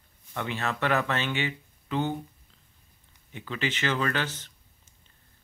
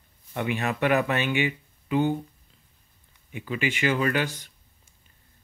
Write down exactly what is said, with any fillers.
अब यहाँ पर आप आएंगे टू इक्विटी शेयर होल्डर्स,